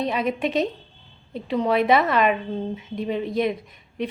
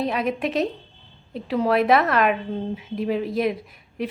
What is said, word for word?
আগের থেকেই একটু ময়দা আর ডিমের ইয়ের